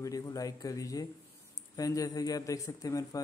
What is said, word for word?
Video को like कर दीजिए। फ्रेंड जैसे कि आप देख सकते हैं मेरे पास